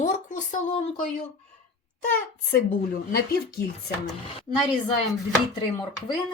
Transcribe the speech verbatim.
моркву соломкою та цибулю напівкільцями. Нарізаємо дві-три морквини.